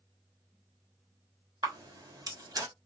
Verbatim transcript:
(no speech)